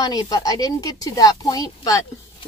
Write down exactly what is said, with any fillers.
funny, but I didn't get to that point, but